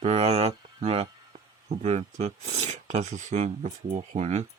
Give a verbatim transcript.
Pela, né, o Bento, tá assistindo, eu fui com ele.